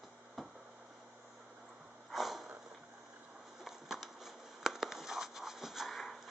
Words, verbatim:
(no speech)